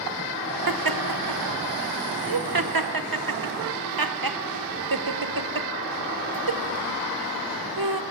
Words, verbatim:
(no speech)